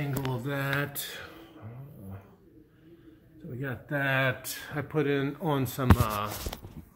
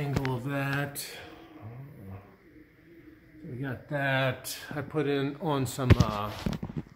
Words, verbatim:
Angle of that. So we got that. I put in on some uh,